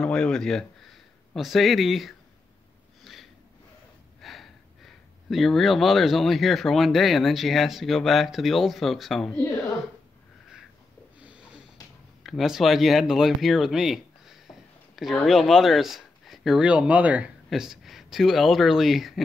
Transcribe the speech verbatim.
away with you. Well, Sadie, your real mother's only here for one day, and then she has to go back to the old folks' home. Yeah. And that's why you had to live here with me, because your real mother is your real mother is too elderly